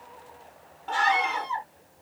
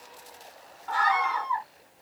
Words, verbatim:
(no speech)